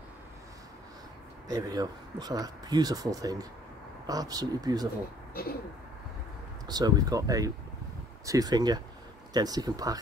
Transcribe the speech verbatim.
There we go. Look at that beautiful thing. Absolutely beautiful. So we've got a two finger density compact